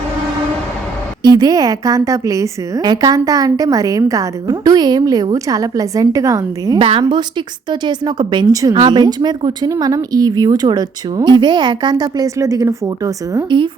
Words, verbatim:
ఇదే ఏకాంత ప్లేస్. ఏకాంత అంటే మరేం కాదు, చుట్టూ ఏం లేవు, చాలా ప్లెజెంట్ గా ఉంది. బ్యాంబూ స్టిక్స్ తో చేసిన ఒక బెంచ్ ఉంది. ఆ బెంచ్ మీద కూర్చుని మనం ఈ వ్యూ చూడొచ్చు. ఇవే ఏకాంత ప్లేస్ లో దిగిన ఫోటోస్. ఈ